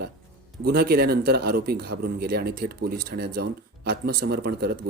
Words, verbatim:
गुन्हा केल्यानंतर आरोपी घाबरून गेले आणि थेट पोलीस ठाण्यात जाऊन आत्मसमर्पण करत